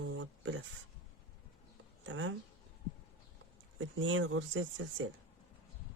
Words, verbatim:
بلف، تمام، واتنين غرزة سلسلة.